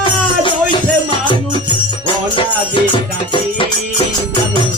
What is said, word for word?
রইছে মানুষ অনাবে কাছে মানুষ